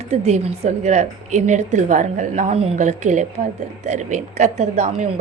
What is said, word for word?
தேவன் சொல்கிறார், என்னிடத்தில் வாருங்கள், நான் உங்களுக்கு இளைப்பாறுதல் தருவேன். கர்த்தர் தாமே